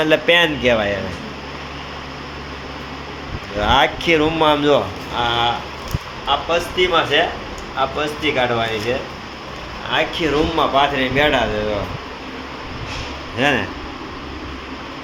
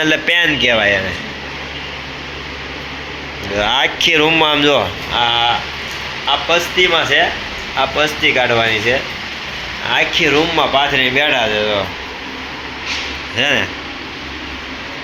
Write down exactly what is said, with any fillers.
એટલે પેન કહેવાય એને. આખી રૂમમાં આમ જો આ આ પસ્તીમાં છે, આ પસ્તી કાઢવાની છે. આખી રૂમમાં પાથરીને બેઠા છે તો છે ને.